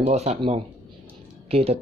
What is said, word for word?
bò sạt mong kia